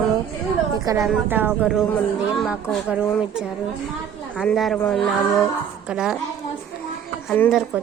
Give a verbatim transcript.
ఇక్కడ అంతా ఒక రూమ్ ఉంది, మాకు ఒక రూమ్ ఇచ్చారు, అందరం ఉన్నాము. ఇక్కడ అందరికి